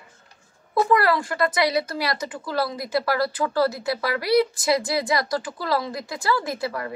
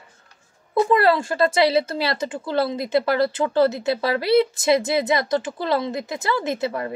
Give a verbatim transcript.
উপরের অংশটা চাইলে তুমি এতটুকু লং দিতে পারো, ছোট দিতে পারবে, ইচ্ছে যে যতটুকু লং দিতে চাও দিতে পারবে।